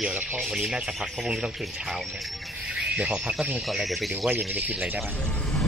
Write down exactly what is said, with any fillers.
เดี๋ยวแล้วเพราะวันนี้น่าจะพักเพราะพรุ่งนี้ต้องตื่นเช้าเนี่ยเดี๋ยวขอพักแป๊บนึงก่อนแล้วเดี๋ยวไปดูว่าเย็นนี้จะกินอะไรได้บ้าง